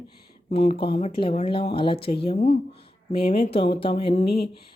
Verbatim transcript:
కోమట్లు ఎవళ్ళం అలా చెయ్యము, మేమే తోముతాం. ఎన్ని